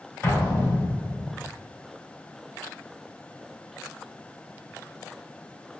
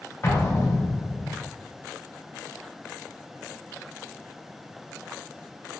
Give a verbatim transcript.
(no speech)